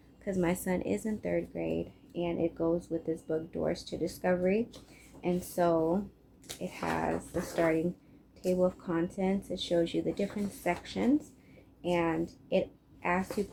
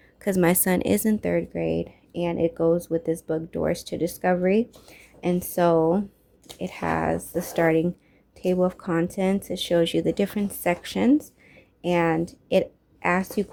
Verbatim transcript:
because my son is in third grade, and it goes with this book, Doors to Discovery. And so it has the starting table of contents. It shows you the different sections, and it asks you